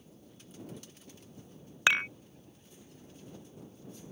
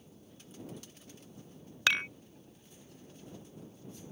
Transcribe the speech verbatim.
(no speech)